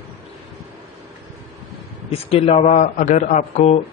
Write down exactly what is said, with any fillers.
इसके अलावा अगर आपको